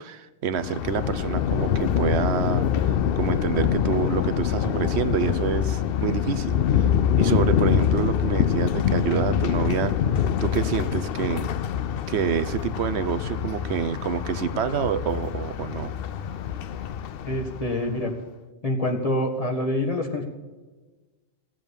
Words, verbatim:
en hacer que la persona como que pueda como entender que tú, lo que tú estás ofreciendo, y eso es muy difícil. Y sobre, por ejemplo, lo que me decías de que ayuda a tu novia, ¿tú qué sientes? ¿Que, que ese tipo de negocio como que, como que sí paga o, o, o no? Este, mira, en cuanto a lo de ir a los